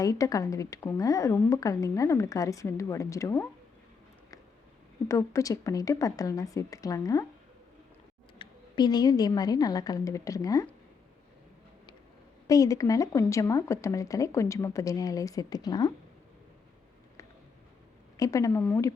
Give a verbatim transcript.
லைட்டாக கலந்து விட்டுக்கோங்க. ரொம்ப கலந்திங்கன்னா நம்மளுக்கு அரிசி வந்து உடஞ்சிரும். இப்போ உப்பு செக் பண்ணிவிட்டு பத்தலைன்னா சேர்த்துக்கலாங்க. இதையும் இதே மாதிரி நல்லா கலந்து விட்டுருங்க. இப்போ இதுக்கு மேலே கொஞ்சமாக கொத்தமல்லி தழை, கொஞ்சமாக புதினா இலையை சேர்த்துக்கலாம். இப்போ நம்ம மூடி